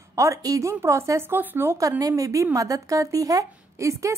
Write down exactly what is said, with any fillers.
और ageing process को slow करने में भी मदद करती है। इसके